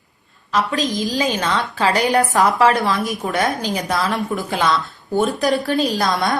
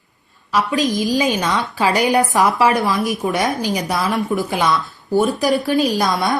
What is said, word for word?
அப்படி இல்லைன்னா கடையில சாப்பாடு வாங்கி கூட நீங்க தானம் கொடுக்கலாம். ஒருத்தருக்குன்னு இல்லாம